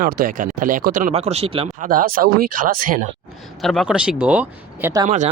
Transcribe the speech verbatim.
অর্থ এখানে। তাহলে একত্রে আমরা বাক্যটা শিখলাম হাদা সাউই খালাস হেনা। তার বাক্যটা শিখবো এটা আমার